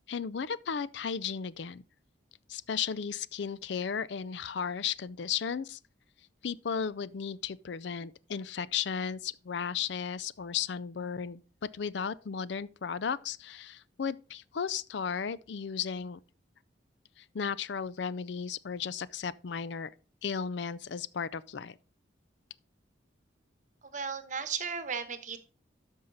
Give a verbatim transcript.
And what about hygiene again? Especially skincare in harsh conditions, people would need to prevent infections, rashes, or sunburn. But without modern products, would people start using natural remedies or just accept minor ailments as part of life? Well, natural remedies